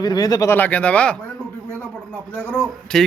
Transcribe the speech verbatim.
ਵੀਰ ਵੇਂਦੇ ਪਤਾ ਲੱਗ ਜਾਂਦਾ ਵਾ। ਨੋਟੀਫਿਕੇਸ਼ਨ ਦਾ ਬਟਨ ਨੱਪ ਦਿਆ ਕਰੋ। ਠੀਕ।